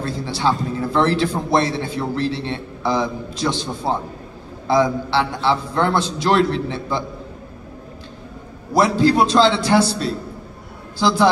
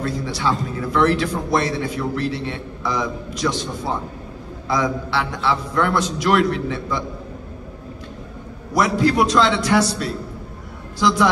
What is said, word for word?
everything that's happening in a very different way than if you're reading it um, just for fun. Um, and I've very much enjoyed reading it, but when people try to test me, sometimes